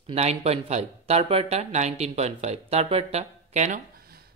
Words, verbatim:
nine point five, তারপরটা nineteen point five, তারপরটা কেন